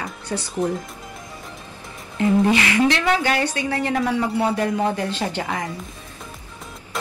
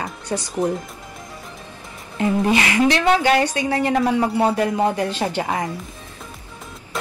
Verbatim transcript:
sa school. And di ba guys, tingnan nyo naman mag-model-model siya dyan.